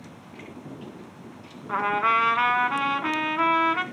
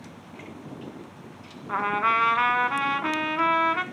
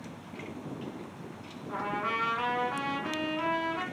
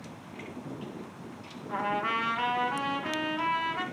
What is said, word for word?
(no speech)